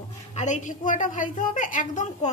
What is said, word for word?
আর এই ঠেকুয়াটা ভাজতে হবে একদম কম